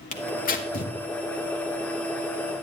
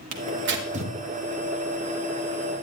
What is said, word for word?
(no speech)